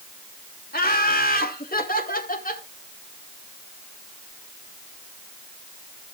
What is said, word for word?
Ah!